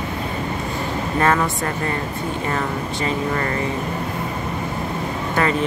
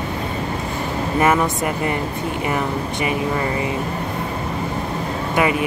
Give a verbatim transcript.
nine oh seven p m January thirtieth.